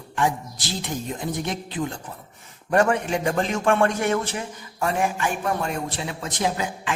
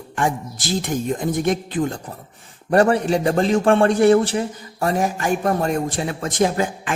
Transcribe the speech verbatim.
આ જી થઈ ગયો, એની જગ્યાએ ક્યુ લખવાનું, બરાબર. એટલે ડબલ્યુ પણ મળી જાય એવું છે અને આઈ પણ મળે એવું છે, અને પછી આપણે